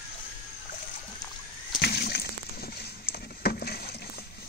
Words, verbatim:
(no speech)